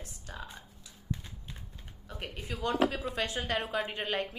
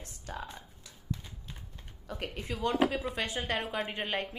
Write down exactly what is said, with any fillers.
start. Okay, if you want to be a professional tarot card reader like me,